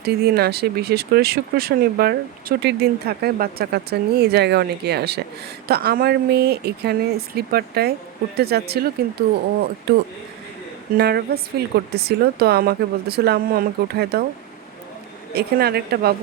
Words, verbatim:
প্রতিদিন আসে, বিশেষ করে শুক্র শনিবার ছুটির দিন থাকায় বাচ্চা কাচ্চা নিয়ে এই জায়গায় অনেকে আসে। তো আমার মেয়ে এখানে স্লিপারটায় উঠতে চাচ্ছিল, কিন্তু ও একটু নার্ভাস ফিল করতেছিল, তো আমাকে বলতেছিল আম্মু আমাকে উঠায় দাও। এখানে আরেকটা বাবু